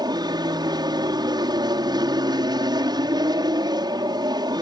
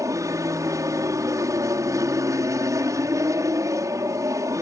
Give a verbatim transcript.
(no speech)